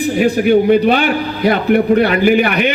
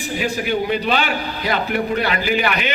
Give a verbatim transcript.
हे सगळे उमेदवार हे आपल्या पुढे आणलेले आहेत.